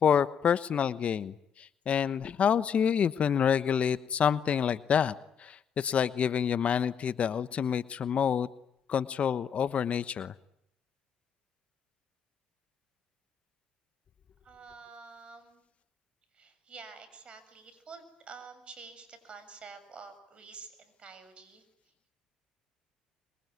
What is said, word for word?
for personal gain. And how do you even regulate something like that? It's like giving humanity the ultimate remote control over nature. Um, yeah, exactly. It would um change the concept of risk entirely.